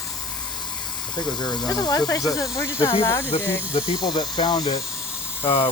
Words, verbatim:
I think it was Arizona. There's a lot of places the, that we're just not people, allowed to the dig. Pe the people that found it uh,